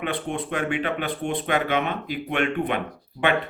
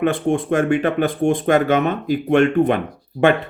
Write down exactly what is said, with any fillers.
plus co square beta plus co square gamma equal to one. But